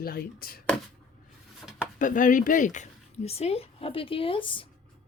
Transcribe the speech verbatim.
light, but very big. You see how big he is?